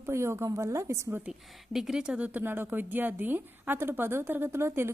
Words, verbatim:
ఉపయోగం వల్ల విస్మృతి. డిగ్రీ చదువుతున్నాడు ఒక విద్యార్థి. అతడు పదవ తరగతిలో తెలుగు